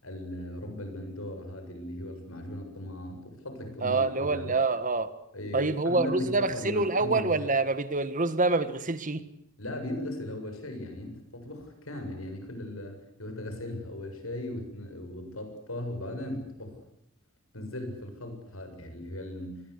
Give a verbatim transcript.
الرب البندور هذه اللي هو في معجون الطماط، وبتحط لك اه اللي هو ال- طماطم. اه اه ايه، طيب هو وتحمر الرز ده بغسله البصل الاول ولا ما بيد... الرز ده ما بيتغسلش؟ لا، بينغسل أول شيء، يعني أنت تطبخ كامل، يعني كل ال... تغسلها أول شيء وتن... وتطبخه، وبعدين تطبخ، تنزله في الخلطة هذه اللي هي